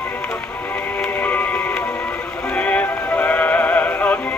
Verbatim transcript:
(no speech)